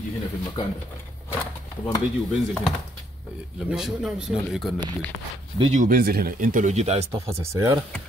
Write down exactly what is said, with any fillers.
هنا في المكان ده طبعا بيجي وبينزل هنا لما يشوف. نعم نعم بيجي وبينزل هنا. انت لو جيت عايز تفحص السياره